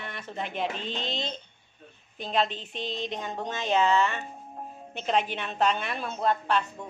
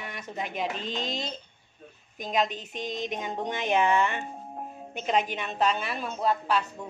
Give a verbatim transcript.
Nah, sudah jadi, tinggal diisi dengan bunga ya. Ini kerajinan tangan membuat pas, Bu.